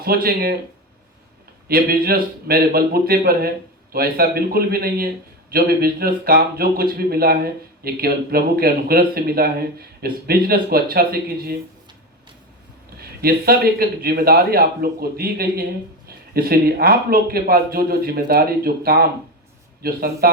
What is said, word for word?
सोचेंगे ये बिजनेस मेरे बलबूते पर है, तो ऐसा बिल्कुल भी नहीं है। जो भी बिजनेस काम जो कुछ भी मिला है ये केवल प्रभु के अनुग्रह से मिला है। इस बिजनेस को अच्छा से कीजिए। ये सब एक एक जिम्मेदारी आप लोग को दी गई है, इसलिए आप लोग के पास जो जो जिम्मेदारी, जो काम, जो संतान